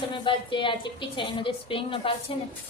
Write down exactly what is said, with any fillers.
તમે બાદ જે આ ચીપટી છે એનો જે સ્પ્રિંગનો ભાગ છે ને